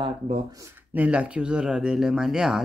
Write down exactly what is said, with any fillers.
nella chiusura delle maglie alte